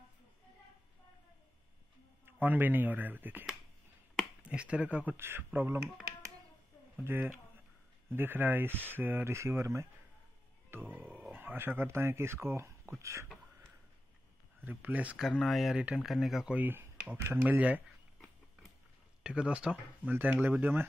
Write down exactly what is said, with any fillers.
On भी नहीं हो रहा है। देखिए इस तरह का कुछ प्रॉब्लम मुझे दिख रहा है इस रिसीवर में, तो आशा करता है कि इसको कुछ रिप्लेस करना या रिटर्न करने का कोई ऑप्शन मिल जाए। ठीक है दोस्तों, मिलते हैं अगले वीडियो में।